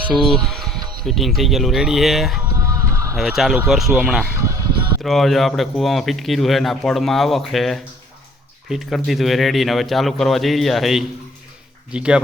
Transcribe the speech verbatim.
શું ફિટિંગ થઈ ગયેલું રેડી છે. હવે ચાલુ કરશું હમણાં. મિત્રો જો આપણે કૂવામાં ફિટ કર્યું છે ને આ પડમાં આવક છે ફિટ કરી દીધું એ રેડી ને હવે ચાલુ કરવા જઈ રહ્યા હે. જગ્યા